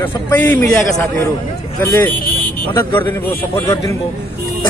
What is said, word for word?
सबै मिडियाका साथीहरू जसले मद्दत गरिदिनु भयो, सपोर्ट गरिदिनु भयो।